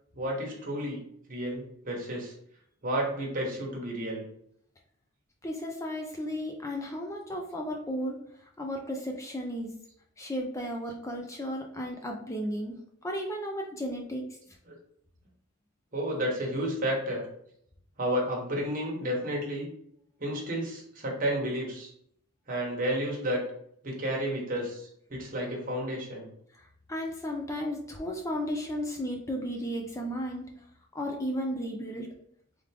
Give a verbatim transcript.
what is truly real versus what we perceive to be real. Precisely, and how much of our own our perception is shaped by our culture and upbringing, or even our genetics. Oh, that's a huge factor. Our upbringing definitely instills certain beliefs and values that we carry with us. It's like a foundation. And sometimes those foundations need to be re examined or even rebuilt.